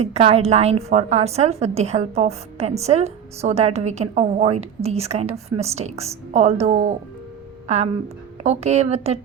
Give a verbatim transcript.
guideline for ourselves with the help of pencil so that we can avoid these kind of mistakes. Although I'm okay with it